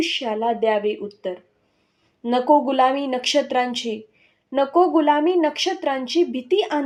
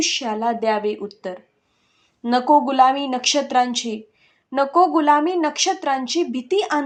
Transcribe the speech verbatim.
मनुष्याला द्यावे उत्तर. नको गुलामी नक्षत्रांची, नको गुलामी नक्षत्रांची भीती